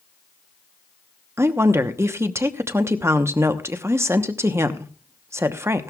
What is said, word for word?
I wonder if he'd take a twenty-pound note if I sent it to him, said Frank.